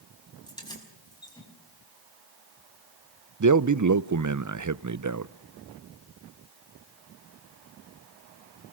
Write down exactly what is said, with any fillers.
There'll be local men, I have no doubt.